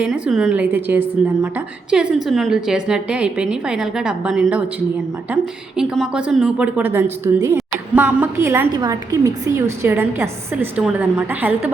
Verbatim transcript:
నేను సున్నుండలు అయితే చేస్తుంది అనమాట. చేసిన సున్నుండలు చేసినట్టే అయిపోయినాయి. ఫైనల్గా డబ్బా నిండా వచ్చినాయి అనమాట. ఇంకా మా కోసం నూపొడి కూడా దంచుతుంది. మా అమ్మకి ఇలాంటి వాటికి మిక్సీ యూస్ చేయడానికి అస్సలు ఇష్టం ఉండదు అనమాట. హెల్త్